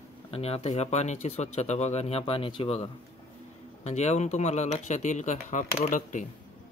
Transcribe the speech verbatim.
आणि आता ह्या पाण्याची स्वच्छता बघा आणि ह्या पाण्याची बघा, म्हणजे यावरून तुम्हाला लक्षात येईल का हा प्रोडक्ट आहे.